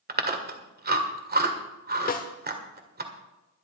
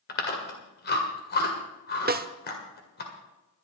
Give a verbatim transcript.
(no speech)